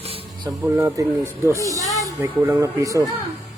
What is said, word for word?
Sample natin is dos. May kulang na piso.